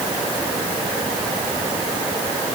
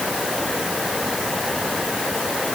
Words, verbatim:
(no speech)